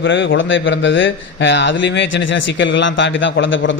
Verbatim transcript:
பிறகு குழந்தை பிறந்தது. அதுலேயுமே சின்ன சின்ன சிக்கல்கள்லாம் தாண்டி தான் குழந்தை பிறந்தது.